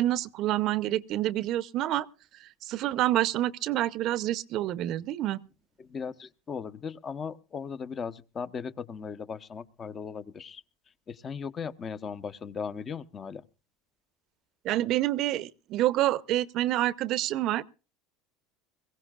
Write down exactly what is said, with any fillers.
nasıl kullanman gerektiğini de biliyorsun ama sıfırdan başlamak için belki biraz riskli olabilir, değil mi? Biraz riskli olabilir ama orada da birazcık daha bebek adımlarıyla başlamak faydalı olabilir. E sen yoga yapmaya ne zaman başladın? Devam ediyor musun hala? Yani benim bir yoga eğitmeni arkadaşım var.